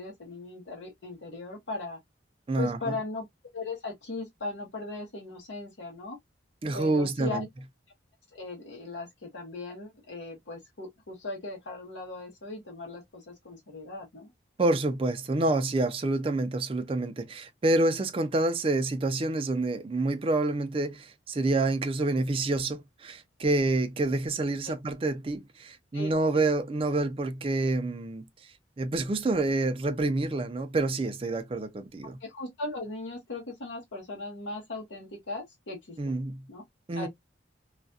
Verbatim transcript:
ese niño interior para, pues, Ajá. para no perder esa chispa, no perder esa inocencia, ¿no? Pero sí hay Justamente. en en las que también, eh, pues, ju justo hay que dejar a un lado eso y tomar las cosas con seriedad, ¿no? Por supuesto. No, sí, absolutamente, absolutamente. Pero esas contadas, eh, situaciones donde muy probablemente sería incluso beneficioso que que dejes salir Sí, esa parte de ti, sí, sí, no sí. veo no veo el por qué, mm, eh, pues justo, eh, reprimirla, ¿no? Pero sí, estoy de acuerdo contigo. Porque justo los niños creo que son las personas más auténticas que existen, Mm, ¿no? O mm. sea